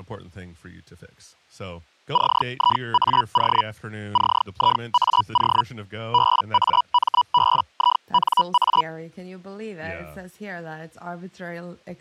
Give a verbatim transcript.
important thing for you to fix. So go update, do your do your Friday afternoon deployment to the new version of Go, and that's that. That's so scary. Can you believe it? Yeah. It says here that it's arbitrarily